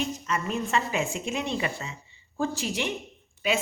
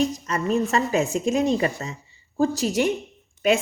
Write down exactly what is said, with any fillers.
आदमी इंसान पैसे के लिए नहीं करता है, कुछ चीज़ें